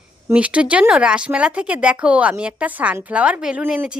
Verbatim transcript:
মিষ্টুর জন্য রাসমেলা থেকে দেখো আমি একটা সানফ্লাওয়ার বেলুন এনেছি।